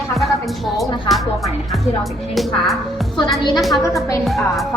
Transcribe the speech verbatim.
นะคะก็จะเป็นโชคนะคะตัวใหม่นะคะที่เราติดให้ลูกค้าส่วนอันนี้นะคะก็จะเป็น